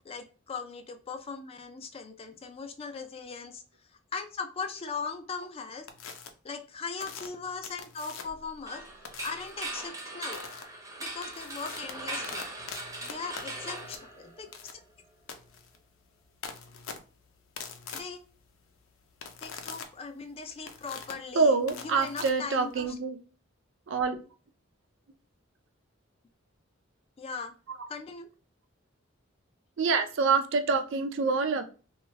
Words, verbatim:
like cognitive performance, strengthens emotional resilience, and supports long term health. Like high achievers and top performers aren't exceptional because they work endlessly. They are exceptional because they they took, I mean they sleep properly, So, give enough after time to talking s- to all, yeah, continue. yeah, so after talking through all of